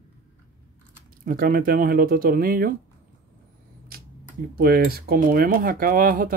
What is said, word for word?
Acá metemos el otro tornillo. Y pues como vemos acá abajo